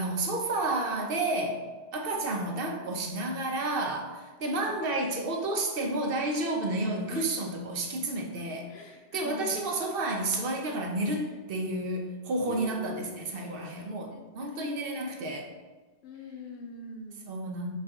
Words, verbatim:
あのソファーで赤ちゃんを抱っこしながら、で万が一落としても大丈夫なようにクッションとかを敷き詰めて、で私もソファーに座りながら寝るっていう方法になったんですね、最後らへん。もう本当に寝れなくて。うん、そうなん